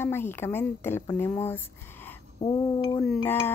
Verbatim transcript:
Mágicamente le ponemos una